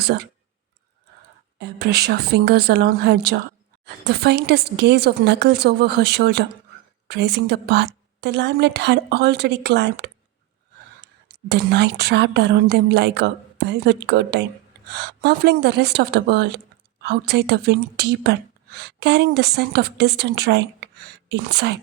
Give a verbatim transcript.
A brush of fingers along her jaw, the faintest gaze of knuckles over her shoulder, tracing the path the limelight had already climbed. The night wrapped around them like a velvet curtain, muffling the rest of the world. Outside, the wind deepened, carrying the scent of distant rain. Inside,